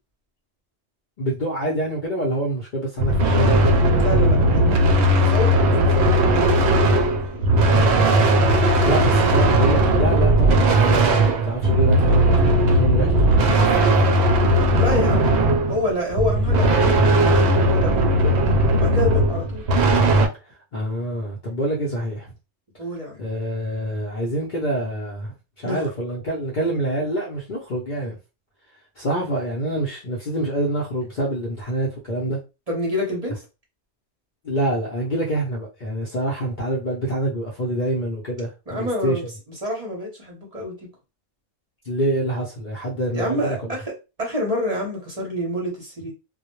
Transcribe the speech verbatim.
بتدوق عادي يعني وكده، ولا هو المشكله بس انا في لا لا لا لا بس لا لا طبعا ما تعرفش تقول لك شم ريحته. لا يا عم، هو لا هو اهم حاجه بعد كده تدوق على طول. اه طب بقول لك ايه صحيح، قول يا عم. آه عايزين كده، مش عارف نخرج. والله، نكلم نكلم العيال، لا مش نخرج يعني الصراحه، يعني انا مش نفسيتي مش قادر نخرج بسبب الامتحانات والكلام ده. طب نيجي لك البيت. بس لا لا هنجيلك احنا بقى، يعني الصراحه انت عارف بقى البيت عندك بيبقى فاضي دايما وكده، يا عم بلاي أنا ستيشن. بص- بصراحه ما بقتش احبكم قوي تيكو. ليه؟ إيه اللي حصل؟ حد يا عم مضايقك ولا؟ اخر اخر مره يا عم كسر لي مولة السرير.